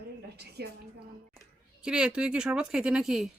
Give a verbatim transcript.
কিরে তুই কি শরবত খাইতে নাকি?